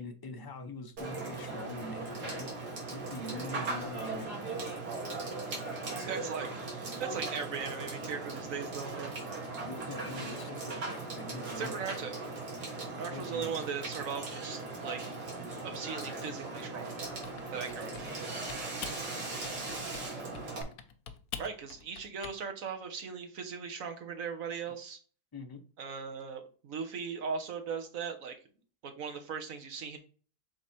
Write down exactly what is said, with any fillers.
and, and how he was That's like that's like every anime character these days, though. Except for Naruto. Naruto's the only one that started off just like obscenely physically strong that I can remember. Right, because Ichigo starts off obscenely physically strong compared to everybody else. Mm-hmm. Uh, Luffy also does that. Like, like one of the first things you see him